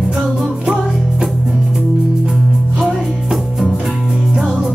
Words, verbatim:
головой.